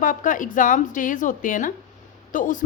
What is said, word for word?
आपका exams days होते हैं ना, तो उसमें